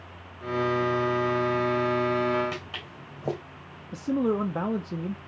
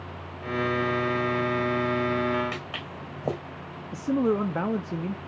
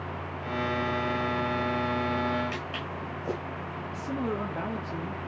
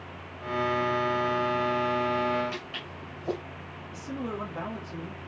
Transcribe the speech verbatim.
A similar unbalancing